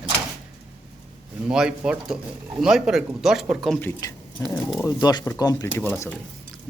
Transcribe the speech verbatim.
নয় পর তো নয় পরে দশ পর কমপ্লিট, হ্যাঁ ওই দশ পর কমপ্লিটই বলা চলে।